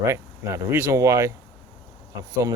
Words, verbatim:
Right now, the reason why I'm filming